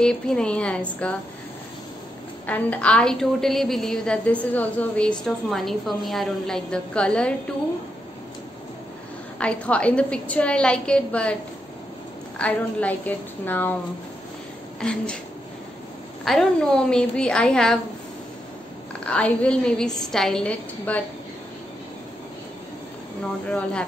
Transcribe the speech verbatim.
Shape ही नहीं है इसका. And I totally believe that this is also a waste of money for me. I don't like the color too. I thought in the picture I like it, but I don't like it now. And I don't know, maybe I have, I will maybe style it, but not at all happy.